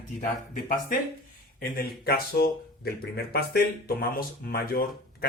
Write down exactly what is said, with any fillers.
cantidad de pastel. En el caso del primer pastel tomamos mayor